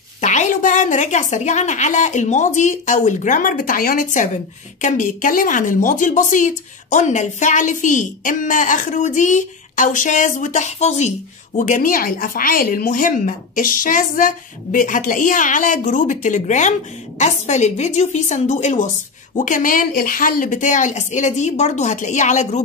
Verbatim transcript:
تعالوا بقى نراجع سريعا على الماضي او الجرامر بتاع يونت سبعة. كان بيتكلم عن الماضي البسيط. قلنا الفعل فيه اما اخره دي او شاذ وتحفظيه، وجميع الافعال المهمه الشاذه هتلاقيها على جروب التليجرام اسفل الفيديو في صندوق الوصف، وكمان الحل بتاع الاسئله دي برضو هتلاقيه على جروب